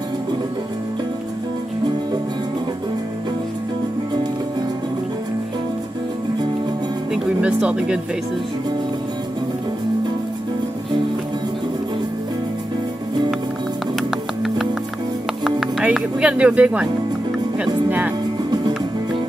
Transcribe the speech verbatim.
I think we missed all the good faces. All right, we gotta do a big one. We got this gnat.